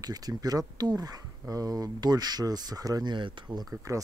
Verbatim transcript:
температур, дольше сохраняет лакокрас